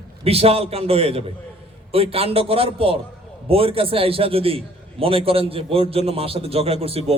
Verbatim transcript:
বিশাল কাণ্ড হয়ে যাবে। ওই কাণ্ড করার পর বউয়ের কাছে আইসা যদি মনে করেন যে বউয়ের জন্য মার সাথে ঝগড়া করছি, বউ